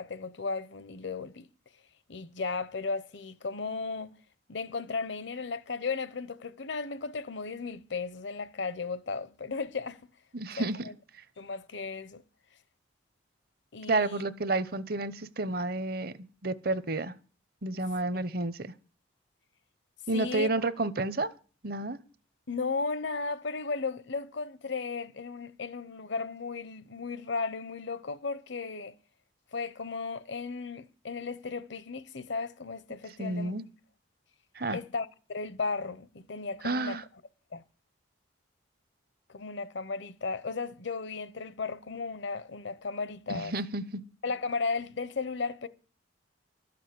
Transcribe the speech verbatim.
tengo tu iPhone y lo devolví. Y ya, pero así como de encontrarme dinero en la calle, bueno, de pronto creo que una vez me encontré como diez mil pesos en la calle botados, pero ya, o sea, no mucho más que eso. Claro, por Y lo que el iPhone tiene el sistema de, de pérdida, de llamada de emergencia. ¿Y no te sí, dieron recompensa? Nada. no, nada, pero igual lo, lo encontré en un, en un lugar muy, muy raro y muy loco porque fue como en, en el Estéreo Picnic, si sabes, como este festival de Sí. música. Ja. Estaba entre el barro y tenía como una ¡Ah! camarita, como una camarita, o sea, yo vi entre el barro como una, una camarita, la cámara del, del celular, pero